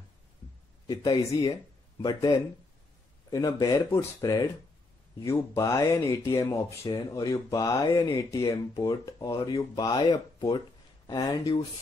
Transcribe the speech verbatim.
इतना इजी है. But then in a bear put spread, you buy an A T M option or you buy an A T M put or you buy a put and you